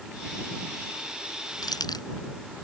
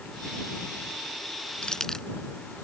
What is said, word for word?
(no speech)